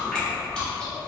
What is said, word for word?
(no speech)